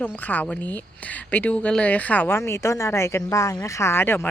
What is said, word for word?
ชมข่าววันนี้ไปดูกันเลยค่ะว่ามีต้นอะไรกันบ้างนะคะเดี๋ยวมา